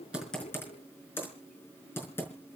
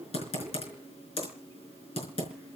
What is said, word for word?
(no speech)